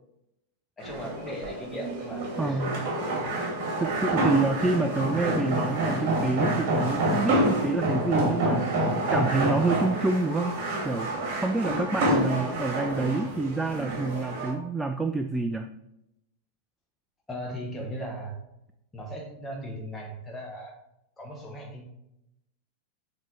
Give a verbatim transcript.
Nói chung là cũng để lại kinh nghiệm nhưng mà ờ. Thực sự thì khi mà tớ nghe về nói ngành kinh tế thì tớ không biết kinh tế là cái gì, nhưng mà cảm thấy nó hơi chung chung đúng không? Kiểu không biết là các bạn ở ngành đấy thì ra là thường làm cái làm công việc gì nhỉ? ờ, thì kiểu như là nó sẽ ờ, tùy từng ngành. Thật ra là có một số ngành kinh